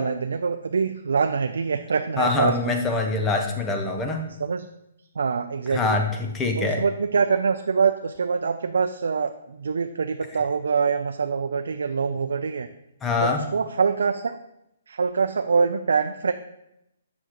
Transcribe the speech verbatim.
धनिया को अभी लाना है, ठीक है, रखना हाँ हाँ मैं समझ गया, लास्ट में डालना होगा ना। समझ, हाँ एग्जैक्टली। हाँ ठीक ठीक है। उसके बाद में क्या करना है, उसके बाद उसके बाद आपके पास जो भी कड़ी पत्ता होगा या मसाला होगा, ठीक है, लौंग होगा, ठीक है, तो हाँ उसको हल्का सा हल्का सा ऑयल में पैन फ्राई